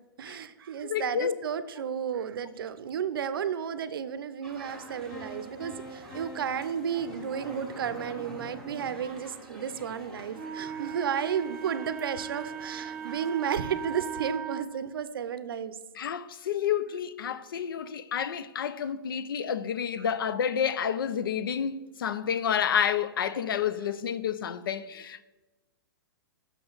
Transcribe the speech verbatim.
Yes, that is so true. That uh, you never know that even if you have seven lives, because you can be doing good karma and you might be having just this one life. Why put the pressure of being married to the same person for seven lives? Absolutely, absolutely. I mean, I completely agree. The other day I was reading something, or I I think I was listening to something.